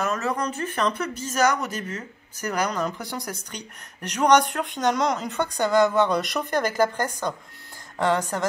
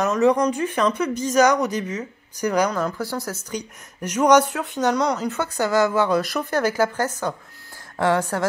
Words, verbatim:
Alors, le rendu fait un peu bizarre au début. C'est vrai, on a l'impression de cette strie. Je vous rassure, finalement, une fois que ça va avoir chauffé avec la presse, euh, ça va